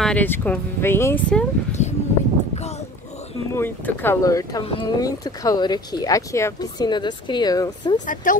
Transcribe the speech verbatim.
Área de convivência. Aqui é muito calor. Muito calor, tá muito calor aqui. Aqui é a piscina das crianças. Até o